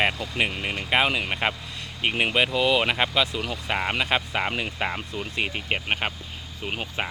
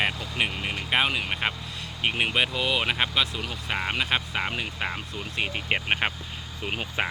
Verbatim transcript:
แปดหกหนึ่ง หนึ่งหนึ่งเก้าหนึ่งนะครับอีกหนึ่งเบอร์โทรนะครับก็ศูนย์หกสามนะครับสามหนึ่งสาม ศูนย์สี่สี่เจ็ดนะครับศูนย์หกสาม